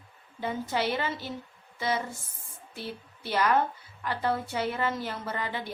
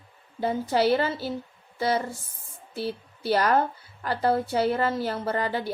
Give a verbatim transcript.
dan cairan interstitial atau cairan yang berada di